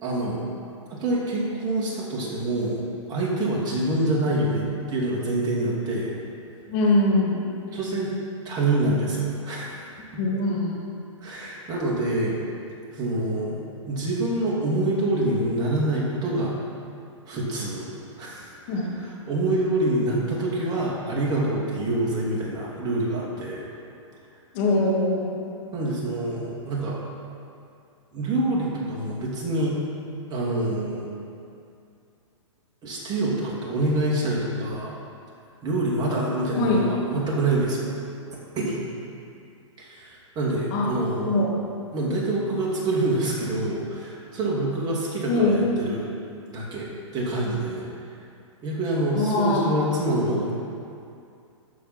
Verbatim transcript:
あの、たとえ結婚したとしても、相手は自分じゃないよねっていうのが前提にあって、うん。所詮他人なんですよ。うん。なので、その、自分の思い通りにならないことが普通。うん。思い通りになった時は、ありがとうって言おうぜみたいなルールがあって。おお。なんでその、なんか、料理とかも別に、あの、してよとかってお願いしたりとか、料理まだみたいなのはい。は全くないんですよ。なんで、ああ、の、もま、大体僕が作るんですけど、それは僕が好きだう、からやっおお。てるだけって感じで、逆にあの、掃除はああ。妻の方が